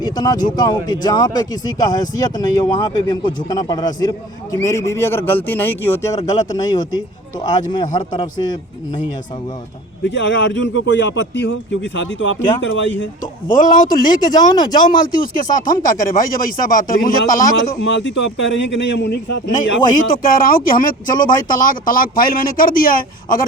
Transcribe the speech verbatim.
इतना झुका हूँ कि जहाँ पे किसी का हैसियत नहीं है वहाँ पे भी हमको झुकना पड़ रहा है, सिर्फ कि मेरी बीवी अगर गलती नहीं की होती, अगर गलत नहीं होती तो आज मैं हर तरफ से नहीं ऐसा हुआ होता। देखिए अगर अर्जुन को कोई आपत्ति हो, क्योंकि शादी तो आपने ही करवाई है, तो बोल रहा हूँ तो लेके जाओ ना, जाओ मालती उसके साथ, हम क्या करें भाई जब ऐसा बात है। मुझे तलाक माल, दो मालती तो आप कह रहे हैं कि नहीं हम उन्हीं के साथ नहीं, वही तो कह रहा हूँ कि हमें चलो भाई तलाक तलाक फाइल मैंने कर दिया है, अगर